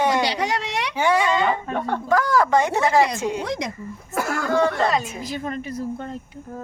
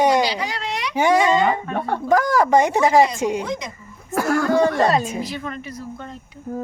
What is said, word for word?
দেখা যাবে? হ্যাঁ বাবা এই তো দেখা যাচ্ছে, ওই দেখো সুন্দর লাগছে। মিশির ফোন একটু জুম করা একটু।